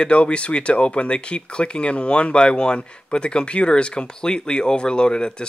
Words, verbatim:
Adobe Suite to open. They keep clicking in one by one, but the computer is completely overloaded at this